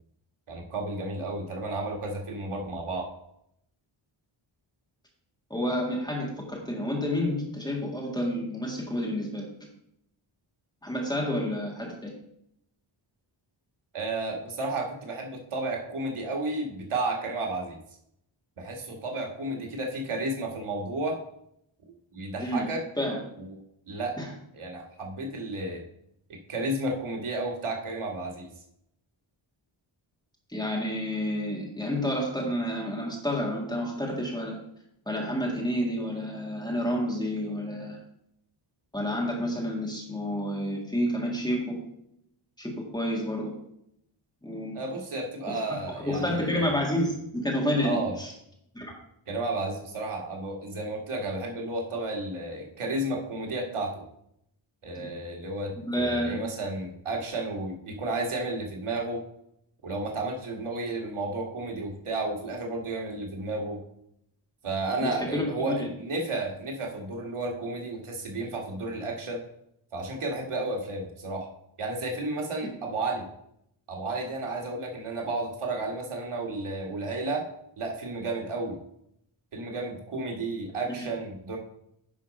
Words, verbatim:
يعني كابل جميل قوي، تقريبا عملوا كذا فيلم برضه مع بعض. هو من حاجة تفكر كده، هو انت مين انت شايفه افضل ممثل كوميدي بالنسبة لك؟ محمد سعد ولا حد تاني؟ آه بصراحة كنت بحب الطابع الكوميدي قوي بتاع كريم عبد العزيز. بحسه طابع كوميدي كده، فيه كاريزما في الموضوع امم ويضحكك. فاهم. و... لا يعني حبيت ال... الكاريزما الكوميدية قوي بتاع كريم عبد العزيز. يعني يعني انت ولا اختار، انا انا مستغرب انت ما اخترتش ولا ولا محمد هنيدي ولا هاني رمزي ولا ولا عندك مثلا اسمه في كمان شيكو. شيكو كويس برضه. و- آه بص هي بتبقى واخترت كريم عبد يعني. العزيز، دي كانت مفاجأة دي. اه كريم عبد العزيز بصراحة أبو- زي ما قلت لك أنا بحب اللي هو الطابع ال- الكاريزما الكوميدية بتاعته. آه، اللي هو تلاقيه لا، مثلا أكشن ويكون عايز يعمل اللي في دماغه، ولو ما اتعملش في دماغه يقلب الموضوع كوميدي وبتاع، وفي الآخر برضه يعمل اللي في دماغه. فأنا بتحب له هو الكوميديا. نفع نفع في الدور اللي هو الكوميدي، وتحس بينفع في الدور الأكشن. فعشان كده بحب قوي أفلامه بصراحة، يعني زي فيلم مثلا أبو علي. أبو علي ده أنا عايز أقول لك إن أنا بقعد أتفرج عليه مثلا أنا وال- والعيلة. لا فيلم جامد قوي، فيلم جامد كوميدي مم. اكشن.